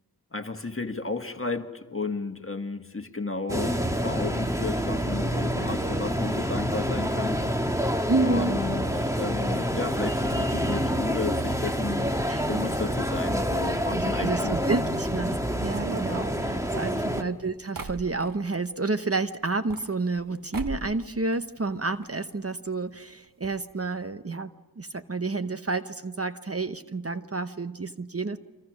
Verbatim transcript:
Einfach sich wirklich aufschreibt und, ähm, sich genau vor Augen führt, was man jetzt alles macht und was man so dankbar sein kann. Und, ähm, ja, vielleicht ist es schon ganz gut, sich dessen bewusster zu sein, was man eigentlich so macht. bildlich machst. Ja, genau. So einfach mal bildhaft vor die Augen hältst oder vielleicht abends so 'ne Routine einführst vorm Abendessen, dass du erst mal, ja, ich sage mal, die Hände faltest und sagst: „Hey, ich bin dankbar für dies und jenes.“